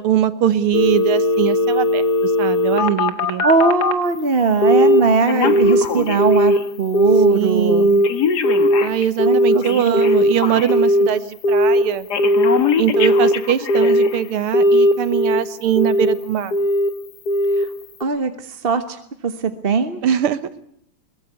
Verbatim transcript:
uma corrida, assim, a céu aberto, sabe, ao ar livre. Olha, é, The né, number you called is respirar um ar busy. puro. To Sim. use Ringback, Ai, exatamente, eu please amo. E eu moro numa press cidade de praia, five. There is normally a então eu faço chargeable questão de service. pegar e caminhar, assim, na beira do mar. Olha, que sorte que você tem.